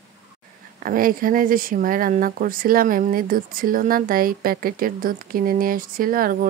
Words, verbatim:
আমি এখানে যে সিমাই রান্না করছিলাম এমনি দুধ ছিল না, তাই প্যাকেটের দুধ কিনে নিয়ে এসেছিল আর